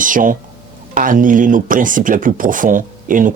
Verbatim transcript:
mission à annihiler nos principes les plus profonds et nous